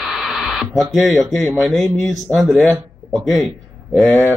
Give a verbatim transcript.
Ok, ok. My name is André. Ok. É,